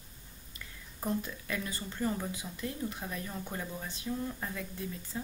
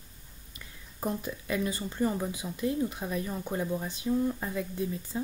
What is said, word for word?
Quand elles ne sont plus en bonne santé, nous travaillons en collaboration avec des médecins